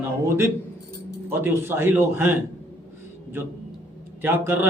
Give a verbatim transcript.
नवोदित अति उत्साही लोग हैं जो त्याग कर रहे हैं।